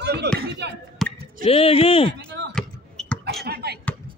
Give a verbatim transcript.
Sige.